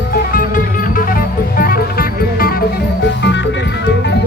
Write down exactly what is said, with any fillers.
(no speech)